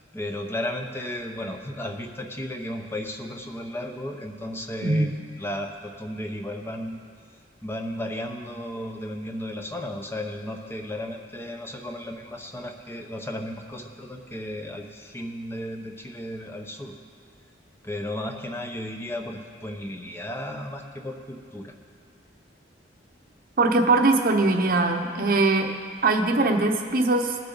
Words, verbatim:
Pero claramente, bueno, has visto Chile, que es un país súper, súper largo, entonces Ujú. las costumbres igual van, van variando dependiendo de la zona. O sea, en el norte claramente no se comen las mismas zonas que, o sea, las mismas cosas, perdón, que al fin de, de Chile al sur. Pero más que nada yo diría por disponibilidad más que por cultura. Porque por disponibilidad, eh, hay diferentes pisos